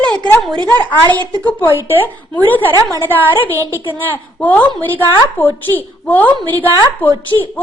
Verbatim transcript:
இருக்கிற முருகர் ஆலயத்துக்கு போயிட்டு முருகரை மனதார வேண்டிக்குங்க. ஓம் முருகா போற்றி, ஓம் முருகா போற்றி.